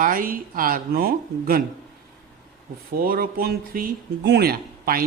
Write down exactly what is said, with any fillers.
પાઈ આરનો ઘન, four upon three ગુણ્યા પાઈ